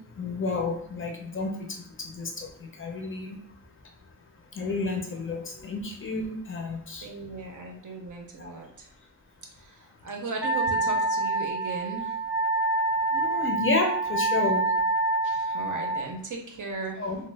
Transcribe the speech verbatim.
Wow, like you've done pretty good to this topic. I really, I really learned a lot. Thank you, and Same here. I do learn a lot. I go. I do hope to talk to you again. ah, yeah, for sure. All right then. Take care. Oh.